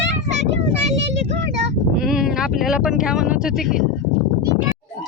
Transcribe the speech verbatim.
हम्म आपल्याला पण घ्या म्हणत होते की